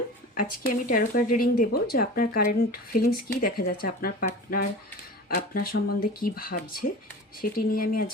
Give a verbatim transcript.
আজকে আমি taro card reading দেবো যে আপনার কারেন্ট ফিলিংস কী দেখা যাচ্ছে, আপনার পার্টনার আপনার সম্বন্ধে কি ভাবছে সেটি নিয়ে আমি আজ